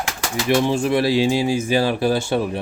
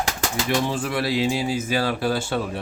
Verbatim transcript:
Videomuzu böyle yeni yeni izleyen arkadaşlar oluyor.